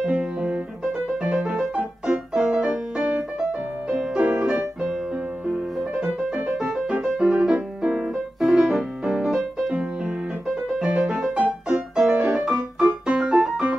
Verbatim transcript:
(no speech)